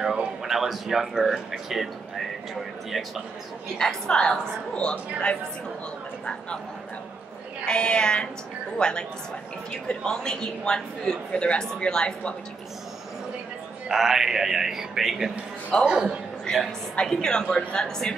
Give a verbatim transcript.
When I was younger, a kid, I enjoyed The X-Files. The X-Files, cool. I've seen a little bit of that, not a lot though. And, ooh, I like this one. If you could only eat one food for the rest of your life, what would you eat? Aye, aye, aye, bacon. Oh, yes. I can get on board with that at the same time.